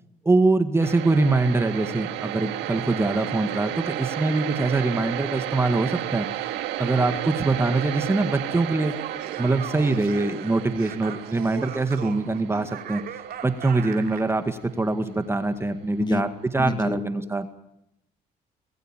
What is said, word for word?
और जैसे कोई रिमाइंडर है, जैसे अगर कल को ज़्यादा फ़ोन चला तो क्या इसमें भी कुछ ऐसा रिमाइंडर का इस्तेमाल हो सकता है? अगर आप कुछ बताना चाहें जिससे ना बच्चों के लिए मतलब सही रहे ये नोटिफ़िकेशन और रिमाइंडर कैसे भूमिका निभा सकते हैं बच्चों के जीवन में? अगर आप इस पे थोड़ा कुछ बताना चाहें अपने जी, विचार जी, जी। विचारधारा के अनुसार।